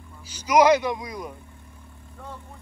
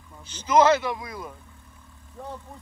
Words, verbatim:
Что это было?